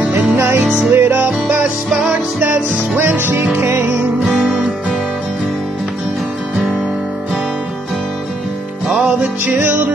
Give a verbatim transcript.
and nights lit up by sparks, that's when she came. All the children